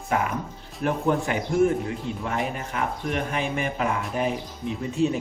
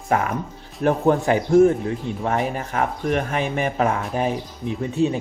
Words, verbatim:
สามเราควรใส่พืชหรือหินไว้นะครับเพื่อให้แม่ปลาได้มีพื้นที่ใน